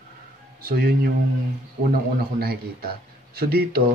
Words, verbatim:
So, yun yung unang-una ko nakikita. So, dito,